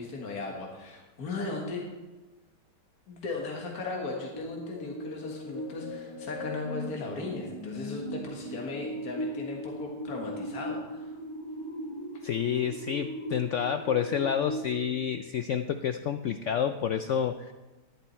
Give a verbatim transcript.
No hay agua. ¿Uno de dónde, de dónde va a sacar agua? Yo tengo entendido que los astronautas sacan aguas de la orilla, entonces eso de por sí ya me, ya me tiene un poco traumatizado. Sí, sí, de entrada por ese lado sí, sí siento que es complicado, por eso